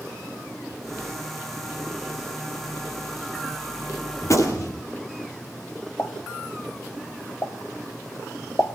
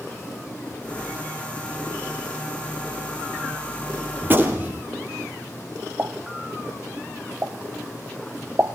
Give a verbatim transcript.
(no speech)